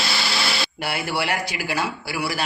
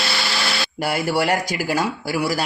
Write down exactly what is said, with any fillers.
ഇതുപോലെ അരച്ചെടുക്കണം. ഒരു മുറി